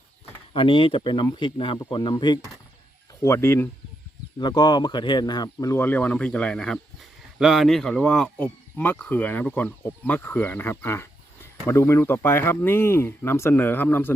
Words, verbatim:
อันนี้จะเป็นน้ำพริกนะครับทุกคนน้ำพริกถั่วดินแล้วก็มะเขือเทศนะครับไม่รู้ว่าเรียกว่าน้ำพริกอะไรนะครับแล้วอันนี้เขาเรียกว่าอบมะเขือนะทุกคนอบมะเขือนะครับอ่ะมาดูเมนูต่อไปครับนี่นำเสนอครับนำเส